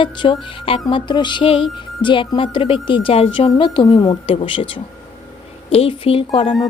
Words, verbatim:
যাচ্ছ একমাত্র সেই যে একমাত্র ব্যক্তি যার জন্য তুমি মরতে বসেছো। এই ফিল করানোর